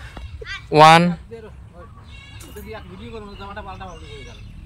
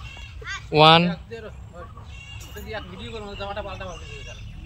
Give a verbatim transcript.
one